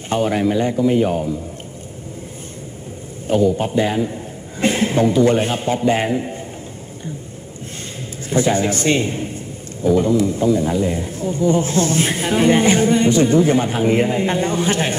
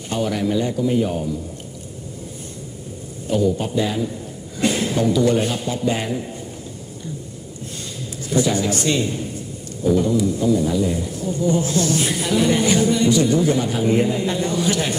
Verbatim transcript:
เอาอะไรมาแลกก็ไม่ยอมโอ้โหป๊อปแดนซ์ตรงตัวเลยครับป๊อปแดนซ์เข้าใจไหมครับโอ้ต้องต้องอย่างนั้นเลยโอ้โหรู้สึกรู้จะมาทางนี้ได้